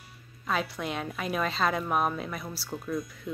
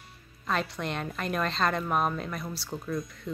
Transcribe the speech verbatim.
I plan. I know I had a mom in my homeschool group who